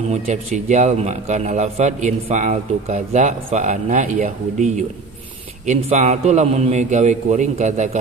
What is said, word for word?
ngucap si jalma kana lafad in fa'altu kadza fa ana yahudiyun. In fa'altu lamun megawe kuring kadza